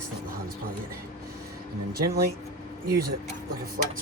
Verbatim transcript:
It's not the hardest part yet. And then gently use it like a flat